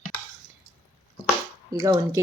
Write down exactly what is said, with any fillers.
ಈಗ ಒಂದು ಕೆ